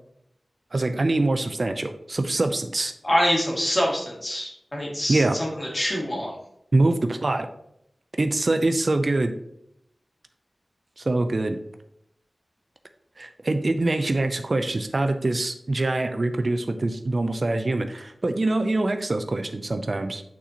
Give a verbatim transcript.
I was like, I need more substantial, some substance. I need some substance. I need Yeah, something to chew on. move the plot. It's uh, it's so good, so good. It it makes you ask questions. How did this giant reproduce with this normal sized human? But you know, you don't ask those questions sometimes.